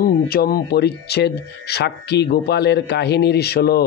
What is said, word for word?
পঞ্চম পরিচ্ছেদ সাক্ষী গোপালের কাহিনীর শ্লোক।